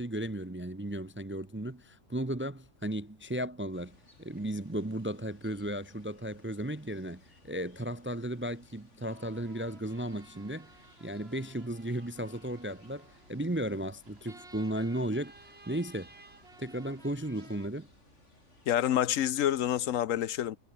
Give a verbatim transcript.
göremiyorum yani. Bilmiyorum sen gördün mü? Bu noktada hani şey yapmalılar. E, Biz bu- burada hata yapıyoruz veya şurada hata yapıyoruz demek yerine e, taraftarları belki taraftarların biraz gazını almak için de yani beş yıldız gibi bir safsata ortaya attılar. E, bilmiyorum aslında Türk futbolunun hali ne olacak. Neyse tekrardan konuşuruz bu konuları. Yarın maçı izliyoruz. Ondan sonra haberleşelim.